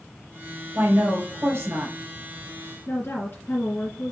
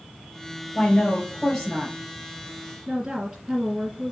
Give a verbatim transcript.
Why, no, of course not. No doubt, Pennyworth was